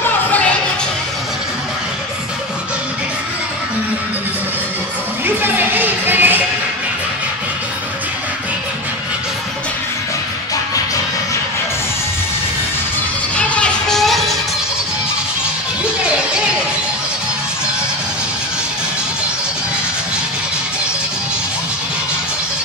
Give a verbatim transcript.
You better eat, man. All right, son. You better get it.